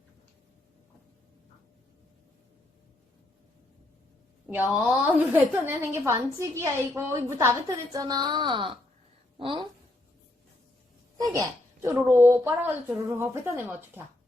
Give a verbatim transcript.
야, 뱉어내는 게 반칙이야, 이거. 물 다 뱉어냈잖아. 어? 세 개. 쪼로로 빨아가지고 쪼로로 뱉어내면 어떡해.